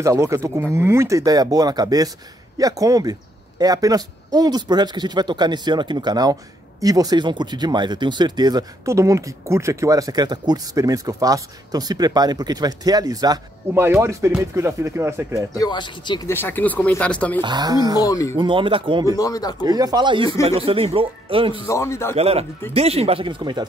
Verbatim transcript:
Coisa louca, eu tô com muita ideia boa na cabeça. E a Kombi é apenas um dos projetos que a gente vai tocar nesse ano aqui no canal. E vocês vão curtir demais, eu tenho certeza. Todo mundo que curte aqui o Área Secreta curte os experimentos que eu faço. Então se preparem, porque a gente vai realizar o maior experimento que eu já fiz aqui no Área Secreta. E eu acho que tinha que deixar aqui nos comentários também ah, o nome. O nome da Kombi. O nome da Kombi. Eu ia falar isso, mas você lembrou antes. O nome da Galera, Kombi. Galera, deixa embaixo aqui nos comentários.